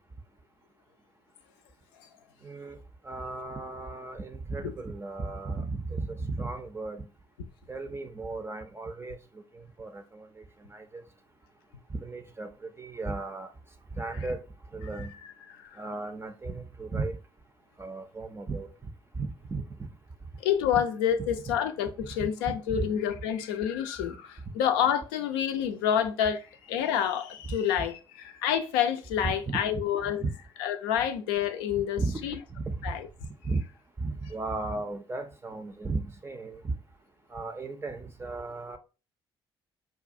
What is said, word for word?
Mm, uh, incredible uh, is a strong word. Tell me more. I'm always looking for recommendation. I just finished a pretty uh, standard thriller. Uh, nothing to write uh, home about. It was this historical fiction set during the French Revolution. The author really brought that era to life. I felt like I was uh, right there in the streets of Paris. Wow, that sounds insane. Uh, intense. Uh,